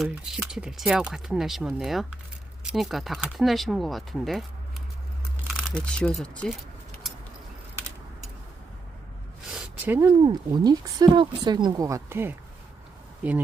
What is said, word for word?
십칠 일 쟤하고 같은 날 심었네요. 그러니까 다 같은 날 심은 것 같은데 왜 지워졌지? 쟤는 오닉스라고 써있는 것 같아.